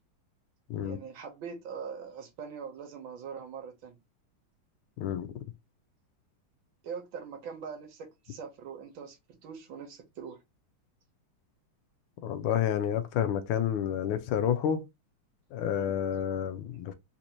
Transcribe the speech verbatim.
مم. يعني حبيت آه، اسبانيا ولازم ازورها مرة تانية. مم. ايه اكتر مكان بقى نفسك تسافر وانت ما سافرتوش ونفسك تروح؟ والله يعني أكتر مكان نفسي أروحه، آه